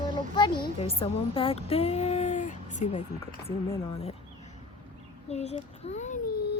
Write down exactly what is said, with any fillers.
Little bunny. There's someone back there. See if I can zoom in on it. There's a bunny.